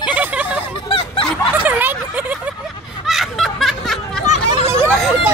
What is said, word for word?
Like